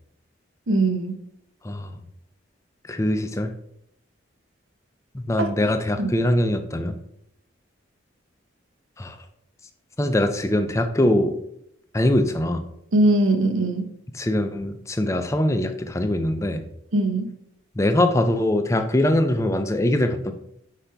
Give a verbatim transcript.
음, 아, 그 시절? 난 딱, 내가 대학교 음, 일 학년이었다면? 아, 사실 내가 지금 대학교 다니고 있잖아. 음, 음, 지금, 지금 내가 삼 학년 이 학기 다니고 있는데, 음, 내가 봐도 대학교 일 학년 되면 완전 애기들 같다.